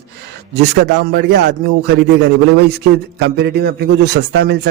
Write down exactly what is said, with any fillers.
जिसका दाम बढ़ गया आदमी वो खरीदेगा नहीं। बोले भाई इसके कंपेरेटिव में अपने को जो सस्ता मिल सकता